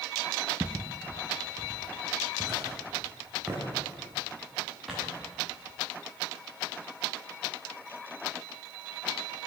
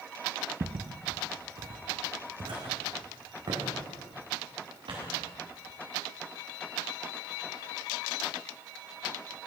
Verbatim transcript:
(no speech)